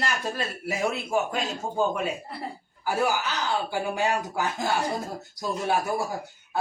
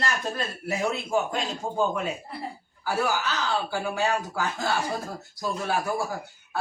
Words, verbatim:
나 저래 레오리고 괜히 포포 걸래. 아주 아 그놈 모양 두까 손 손으로 놔두고